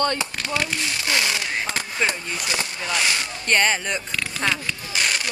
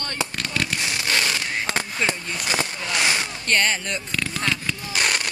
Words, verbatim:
I put it on YouTube and be like, yeah, look, ha.